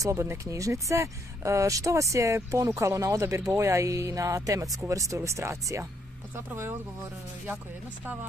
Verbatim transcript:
slobodne knjižnice. Što vas je ponukalo na odabir boja i na tematsku vrstu ilustracija? Pa zapravo je odgovor jako jednostavan.